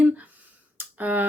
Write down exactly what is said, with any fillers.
Е,